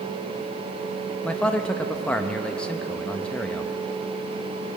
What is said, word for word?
My father took up a farm near Lake Simcoe in Ontario.